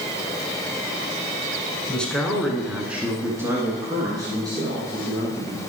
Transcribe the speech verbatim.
The scouring action of magnetic currents themselves is nothing.